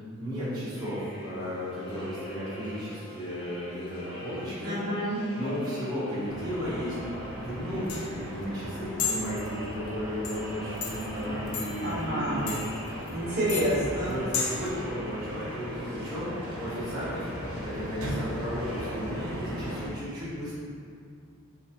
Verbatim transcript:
Нет часов, э, которые стоят физически где-то на полочке, Мгм. но у всего коллектива есть, ну, такие часы, маленькие, которые можно что-то Ага. измерить. Интересно. Вот за собой можно поводить. Причем у официантов, так как они сами проводят всё время, эти часы чуть-чуть быс